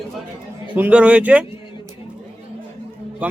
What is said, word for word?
সুন্দর হয়েছে।